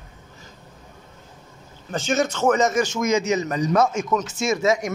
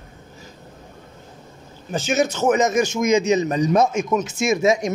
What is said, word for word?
ماشي غير تخوي على غير شويه ديال الماء، الماء يكون كثير دائما